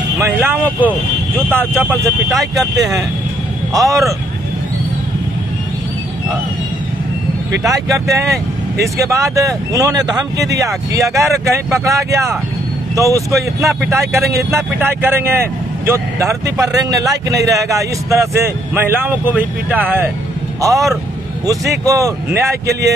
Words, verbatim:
महिलाओं को जूता चप्पल से पिटाई करते हैं और पिटाई करते हैं। इसके बाद उन्होंने धमकी दिया कि अगर कहीं पकड़ा गया तो उसको इतना पिटाई करेंगे इतना पिटाई करेंगे जो धरती पर रेंगने लायक नहीं रहेगा। इस तरह से महिलाओं को भी पीटा है और उसी को न्याय के लिए